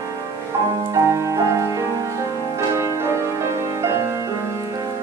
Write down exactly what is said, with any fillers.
(no speech)